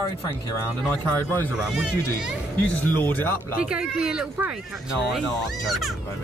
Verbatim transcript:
carried Frankie around and I carried Rose around, what do you do? You just lord it up, love. He gave me a little break, actually. No, I know, I'm joking, baby.